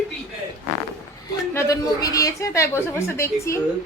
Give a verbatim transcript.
নতুন মুভি দিয়েছে তাই বসে বসে দেখছি।